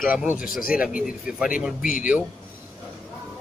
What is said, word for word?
clamoroso e stasera vi faremo il video.